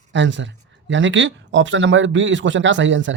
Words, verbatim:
Answer, यानी कि option number B इस क्वेश्चन का सही आंसर है।